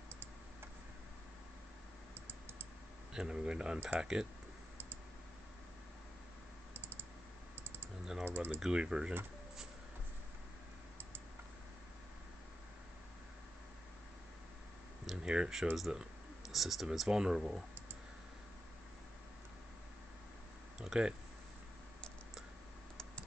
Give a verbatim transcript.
And I'm going to unpack it. And then I'll run the G U I version. And here it shows the system is vulnerable. Okay.